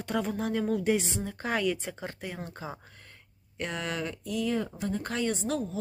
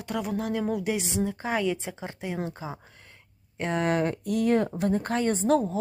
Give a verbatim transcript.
завтра вона немов десь зникає, ця картинка. І виникає знову